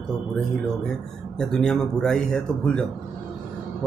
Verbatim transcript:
तो बुरे ही लोग हैं या दुनिया में बुराई है तो भूल जाओ।